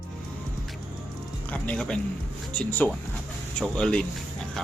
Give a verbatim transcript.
ครับนี่ก็เป็นชิ้นส่วนนะครับโชคเออร์ลินนะครับ